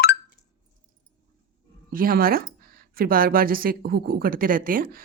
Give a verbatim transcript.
ये हमारा फिर बार बार जैसे हुक उकड़ते रहते हैं